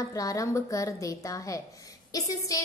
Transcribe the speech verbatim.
प्रारंभ कर देता है। इस स्टेज